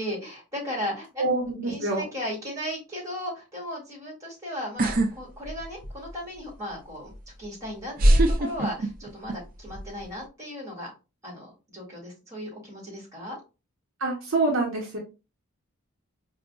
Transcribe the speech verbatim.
え、だから、なんそうなんで貯金しなすよ。きゃいけないけど、でも自分としては、まあ、ここれがね、このために、まあ、こう、貯金したいんだっていうところは、ちょっとまだ決まってないなっていうのが、あの、状況です。そういうお気持ちですか？あ、そうなんです。